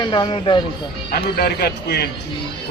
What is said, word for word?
Anu dari ka. Anu dari ka twin.